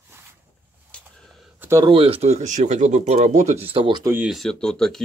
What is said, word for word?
Второе, что я еще хотел бы поработать из того, что есть, это вот такие